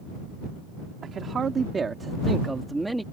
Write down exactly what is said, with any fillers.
I could hardly bear to think of the many